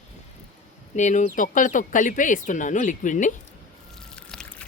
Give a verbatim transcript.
నేను తొక్కలతో కలిపే ఇస్తున్నాను లిక్విడ్ని.